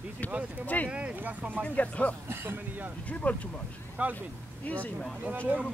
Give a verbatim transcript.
Easy first, come on, guys. You got so much. You get hurt. So many yards. You dribble too much. Calvin. Easy, man. Don't